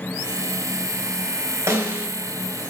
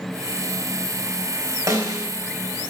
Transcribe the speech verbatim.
(no speech)